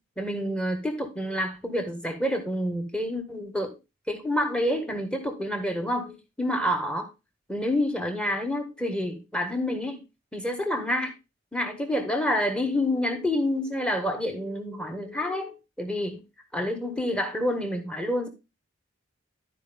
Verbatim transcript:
Là mình, ờ, tiếp tục làm công việc giải quyết được, ừm, cái tội cái khúc mắc đấy ấy, là mình tiếp tục mình làm việc, đúng không? Nhưng mà ở nếu như chỉ ở nhà đấy nhá, thì thì bản thân mình ấy, mình sẽ rất là ngại, ngại cái việc đó là đi nhắn tin hay là gọi điện hỏi người khác ấy. Tại vì ở lên công ty gặp luôn thì mình hỏi luôn.